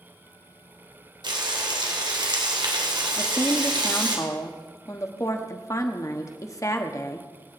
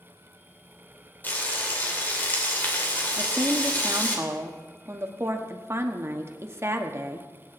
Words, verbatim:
Attend the town hall on the fourth and final night, a Saturday,